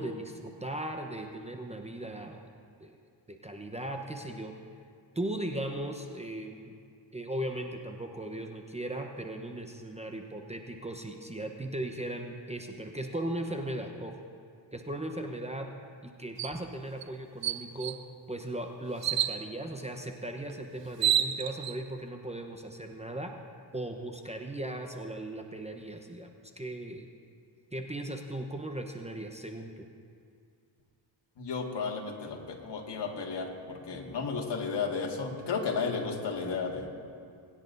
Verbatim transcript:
de disfrutar, de tener una vida de, de calidad, qué sé yo. Tú, digamos, eh, eh, obviamente tampoco Dios no quiera, pero en un escenario hipotético, si, si a ti te dijeran eso, pero que es por una enfermedad, ojo, que es por una enfermedad y que vas a tener apoyo económico, pues lo, lo aceptarías, o sea, aceptarías el tema de te vas a morir porque no podemos hacer nada, o buscarías o la, la pelearías, digamos. ¿Qué, ¿Qué piensas tú? ¿Cómo reaccionarías según tú? Yo probablemente la pe- iba a pelear porque no me gusta la idea de eso. Creo que a nadie le gusta la idea de